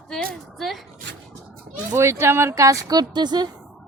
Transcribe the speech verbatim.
বইটা আমার কাজ করতেছে।